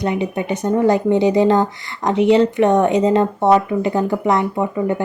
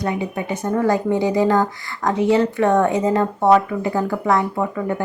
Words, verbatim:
ఇట్లాంటిది పెట్టేశాను. లైక్ మీరు ఏదైనా రియల్ ఏదైనా పాట్ ఉంటే కనుక ప్లాంట్ పాట్ ఉంటే